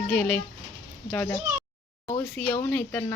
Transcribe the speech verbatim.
गेले, जाऊ द्या. पाऊस येऊ नाही तर